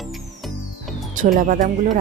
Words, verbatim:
ছোলা বাদামগুলো